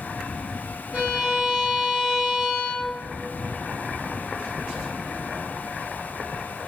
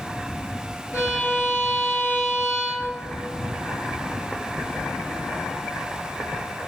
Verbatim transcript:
(no speech)